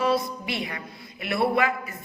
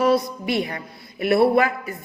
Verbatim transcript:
خاص بيها اللي هو